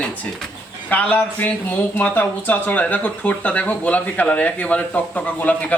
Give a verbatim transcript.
নিচ্ছে colour print মুখ মাথা উঁচা চড়া, দেখো ঠোঁটটা দেখো গোলাপি কালার, একেবারে টকটকা গোলাপি কালার।